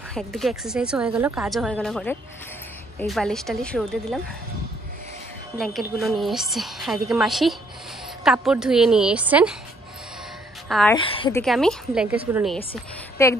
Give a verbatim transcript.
একদিকে এক্সারসাইজ হয়ে গেল, কাজও হয়ে গেল ঘরের। এই বালিশ টালিশ রোদে দিলাম, ব্ল্যাঙ্কেটগুলো নিয়ে এসছে। এদিকে মাসি কাপড় ধুয়ে নিয়ে এসছেন, আর এদিকে আমি ব্ল্যাঙ্কেটসগুলো নিয়ে এসেছি। তো